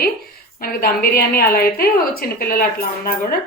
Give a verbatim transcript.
మనకు దమ్ బిర్యానీ అలా అయితే చిన్నపిల్లలు అట్లా ఉన్నా కూడా